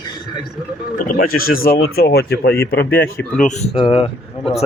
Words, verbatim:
Тут бачиш, із-за оцього типу, і пробіг, і плюс е, оце